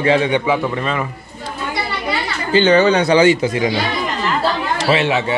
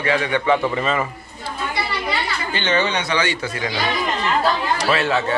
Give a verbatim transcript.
Ya desde el plato primero. Y luego la ensaladita, Sirena. Pues la que